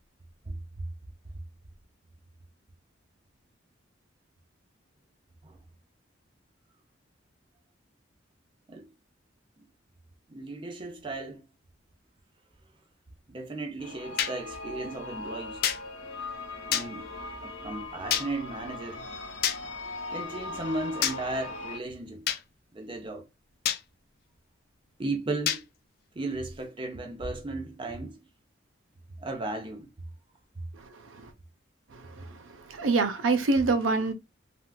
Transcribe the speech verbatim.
Leadership style definitely shapes the experience of employees. I mean, a compassionate manager can change someone's entire relationship with their job. People feel respected when personal times are valued. Yeah, I feel the one